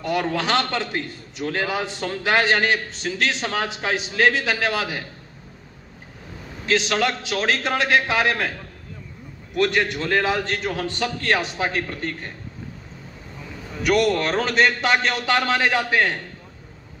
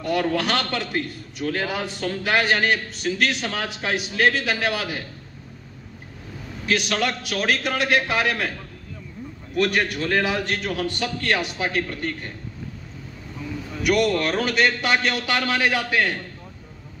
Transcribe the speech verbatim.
और वहां पर भी झूलेलाल समुदाय यानी सिंधी समाज का इसलिए भी धन्यवाद है कि सड़क चौड़ीकरण के कार्य में पूज्य झूलेलाल जी जो हम सबकी आस्था की प्रतीक है, जो वरुण देवता के अवतार माने जाते हैं,